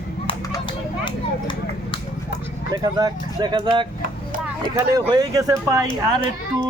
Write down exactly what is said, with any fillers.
দেখা যাক দেখা যাক এখানে হয়ে গেছে পাই আর একটু